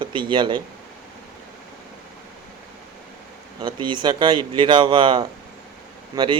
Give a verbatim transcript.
తీయాలి. అలా తీసాక ఇడ్లీ రవ్వ మరి